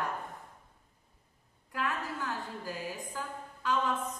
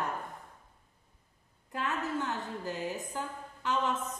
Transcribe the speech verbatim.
cada imagem dessa ao